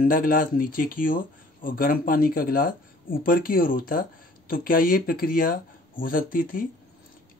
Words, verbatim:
ठंडा गिलास नीचे की ओर और गर्म पानी का गिलास ऊपर की ओर होता तो क्या ये प्रक्रिया हो सकती थी?